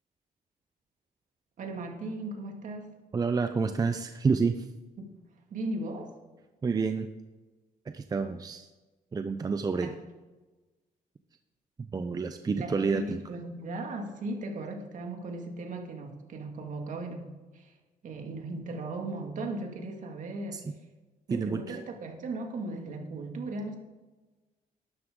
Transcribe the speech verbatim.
Hola Martín, ¿cómo estás? Hola, hola, ¿cómo estás, Lucy? Bien, ¿y vos? Muy bien. Aquí estábamos preguntando Ah, sobre oh, la la espiritualidad. y co- espiritualidad, sí, ¿te acuerdas que estábamos con ese tema que nos, que nos convocaba y nos, eh, y nos interrogaba un montón? Yo quería saber, Sí, me tiene mucho. preguntaba esta cuestión, ¿no? Como desde la cultura,